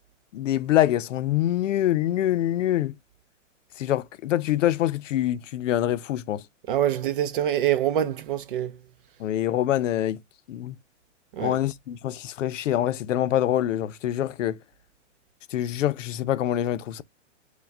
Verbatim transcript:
des blagues, elles sont nulles, nulles, nulles. C'est genre, que- toi, tu, toi, je pense que tu, tu deviendrais fou, je pense. Ah ouais, je détesterais. Et Roman, tu penses que... Et Roman, euh, qui- Ouais. Roman aussi, je pense qu'il se ferait chier. En vrai, c'est tellement pas drôle. Genre, je te jure que, je te jure que je sais pas comment les gens ils trouvent ça.